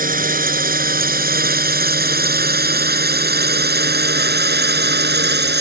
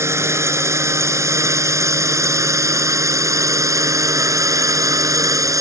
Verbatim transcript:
(no speech)